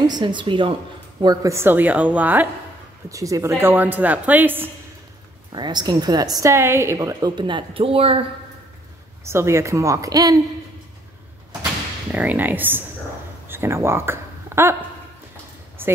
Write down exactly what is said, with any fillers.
since we don't work with Sylvia a lot, but she's able to go onto that place. We're asking for that stay, able to open that door. Sylvia can walk in. Very nice. She's gonna walk up.